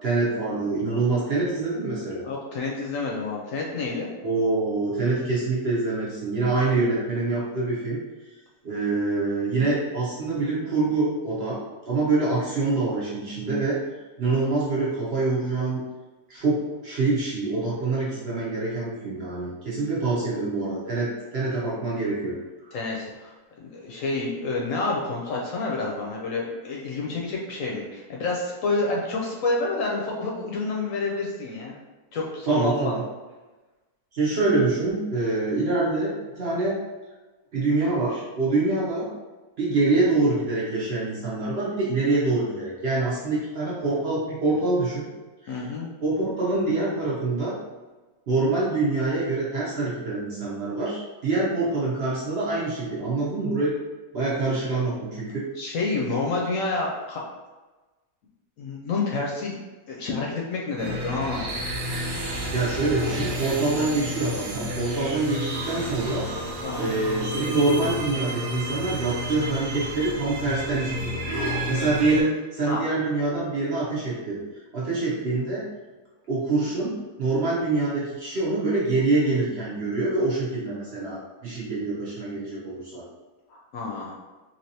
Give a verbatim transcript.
Tenet vardı o inanılmaz. Tenet izledin mi mesela? Yok, Tenet izlemedim abi. Tenet neydi? O! Tenet'i kesinlikle izlemelisin. Yine aynı yönetmenin yaptığı bir film. Eee, yine aslında bilim kurgu o da ama böyle aksiyon da var işin içinde ve inanılmaz böyle kafa yoracağın, çok şey bir şey, odaklanarak izlemen gereken bir film yani. Kesinlikle tavsiye ederim bu arada. Tenet Tenet'e bakman gerekiyor. Tenet. Şey, e, ne abi konusu, açsana biraz bana. Hani böyle e, ilgimi çekecek bir şey mi? Ya biraz spoiler, hani çok spoiler verme de hani ufak ufak ucundan bir verebilirsin ya. Çok spoiler Tamam, olmadan. tamam. Şimdi şöyle düşün, eee, ileride bir tane bir dünya var. O dünyada bir geriye doğru giderek yaşayan insanlar var, bir de ileriye doğru giderek. Yani aslında iki tane portal, bir portal düşün. Hı hı. O portalın diğer tarafında normal dünyaya göre ters hareket eden insanlar var. Diğer portalın karşısında da aynı şekilde. Anladın mı burayı? Baya karışık anlattım çünkü. Şey, normal dünyaya ka- bunun tersi, e, şey, hareket etmek ne demek? Ben anlamadım. Ya şöyle düşün, portaldan geçiyor adamlar. Portaldan geçtikten sonra Tamam. eee senin normal dünyadaki insanlar yaptığın hareketleri tam tersten izliyor. Mesela diyelim sen Ha, diğer dünyadan birine ateş ettin. Ateş ettiğinde o kurşun normal dünyadaki kişi onu böyle geriye gelirken görüyor ve o şekilde mesela bir şey geliyor başına gelecek olursa. ha.